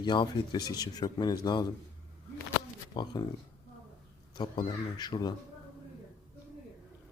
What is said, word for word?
Yağ filtresi için sökmeniz lazım. Bakın tapadan şuradan